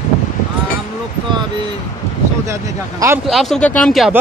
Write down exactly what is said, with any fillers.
हम लोग तो अभी सौदा देखा। आप आप सबका काम क्या है?